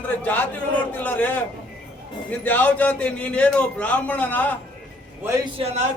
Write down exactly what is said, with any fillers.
ಜಾತಿಗಳು ನೋಡ್ತಿಲ್ಲ ರೇ, ನಿಂದ ಯಾವ ಜಾತಿ? ನೀನೇನು ಬ್ರಾಹ್ಮಣನ, ವೈಶ್ಯನ,